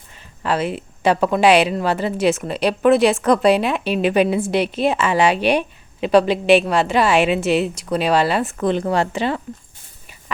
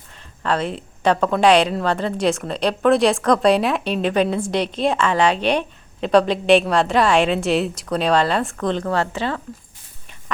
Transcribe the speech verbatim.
అవి తప్పకుండా ఐరన్ మాత్రం చేసుకున్నాం. ఎప్పుడు చేసుకోకపోయినా ఇండిపెండెన్స్ డేకి అలాగే రిపబ్లిక్ డేకి మాత్రం ఐరన్ చేయించుకునే వాళ్ళం. స్కూల్కి మాత్రం